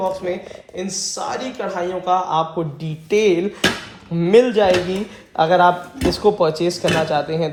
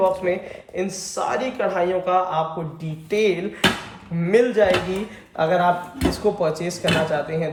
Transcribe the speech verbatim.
Box में इन सारी कढ़ाइयों का आपको डिटेल मिल जाएगी अगर आप इसको परचेज करना चाहते हैं।